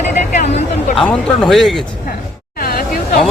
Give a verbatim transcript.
আমন্ত্রণ হয়ে গেছে।